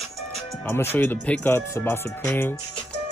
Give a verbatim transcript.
I'm gonna show you the pickups about Supreme.